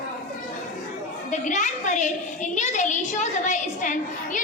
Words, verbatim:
The Grand Parade in New Delhi shows our strength.